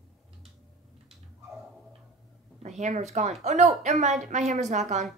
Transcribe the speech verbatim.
My hammer's gone. Oh no, never mind. My hammer's not gone.